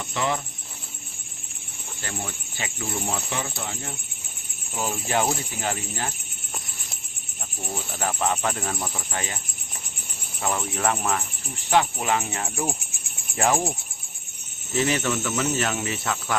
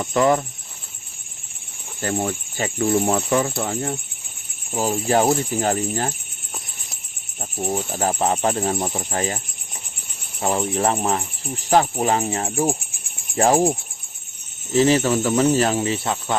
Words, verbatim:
motor. Saya mau cek dulu motor soalnya terlalu jauh ditinggalinnya. Takut ada apa-apa dengan motor saya. Kalau hilang mah susah pulangnya. Aduh, jauh. Ini teman-teman yang di saklar